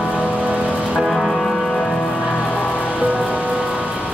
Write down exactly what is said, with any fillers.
(no speech)